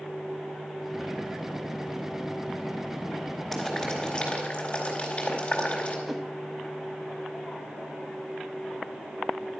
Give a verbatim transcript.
(no speech)